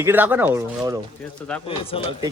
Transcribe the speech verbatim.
Ticket दाखव ना हळू हळू. तेच तर दाखव.